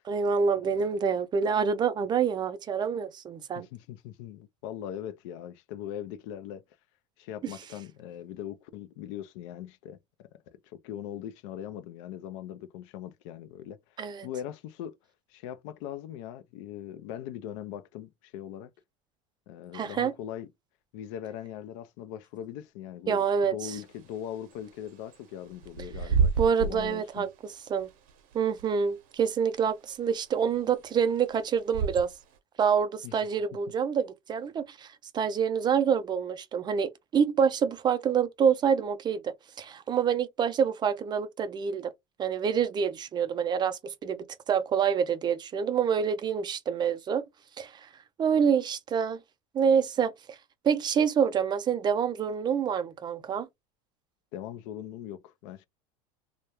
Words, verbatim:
Ay, valla benim de. Böyle arada ara ya. Hiç aramıyorsun sen. Vallahi evet ya işte bu evdekilerle şey yapmaktan e, bir de okul biliyorsun yani işte e, çok yoğun olduğu için arayamadım yani zamandır da konuşamadık yani böyle. Bu Evet. Erasmus'u şey yapmak lazım ya. E, ben de bir dönem baktım şey olarak. E, Hı Daha hı. kolay vize veren yerlere aslında başvurabilirsin yani. Bu Ya Doğu evet. ülke Doğu Avrupa ülkeleri daha çok yardımcı oluyor galiba Bu işte arada Polonya evet olsun. haklısın. Hı hı. Kesinlikle haklısın da işte onun da trenini kaçırdım biraz. Daha orada stajyeri bulacağım da gideceğim de stajyerini zar zor bulmuştum. Hani ilk başta bu farkındalıkta olsaydım okeydi. Ama ben ilk başta bu farkındalıkta değildim. Hani verir diye düşünüyordum. Hani Erasmus bir de bir tık daha kolay verir diye düşünüyordum ama öyle değilmiş işte mevzu. Öyle işte. Neyse. Peki şey soracağım ben senin devam zorunluluğun var mı kanka? Devam zorunluluğum yok. Ben